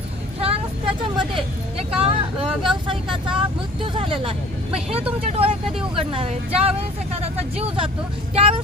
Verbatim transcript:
ह्या रस्त्याच्या मध्ये एका व्यावसायिकाचा मृत्यू झालेला आहे. मग हे तुमचे डोळे कधी उघडणार आहेत? ज्यावेळेस एखाद्याचा जीव जातो त्यावेळेस